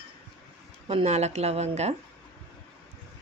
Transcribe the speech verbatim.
ಒಂದು ನಾಲ್ಕು ಲವಂಗ,